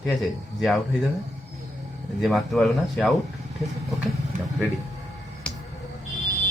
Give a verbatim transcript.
ঠিক আছে, যে আউট হয়ে যাবে, যে মারতে পারবে না সে আউট। ঠিক আছে, ওকে, রেডি।